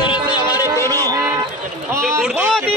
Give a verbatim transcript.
तरह से हमारे दोनों